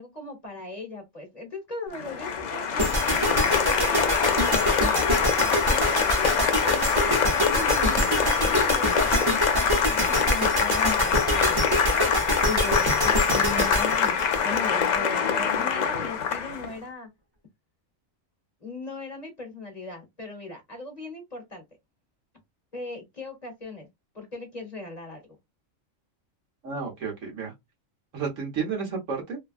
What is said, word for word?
como para ella, pues. Entonces cuando me volví no era, no era mi personalidad. Pero mira, algo bien importante. Eh, ¿Qué ocasiones? ¿Por qué le quieres regalar algo? Ah, ok, ok, vea. O sea, te entiendo en esa parte,